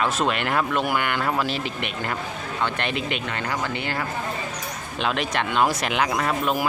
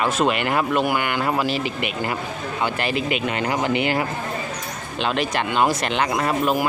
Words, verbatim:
สาวสวยนะครับลงมานะครับวันนี้เด็กๆนะครับเอาใจเด็กๆหน่อยนะครับวันนี้นะครับเราได้จัดน้องแสนรักนะครับลงมา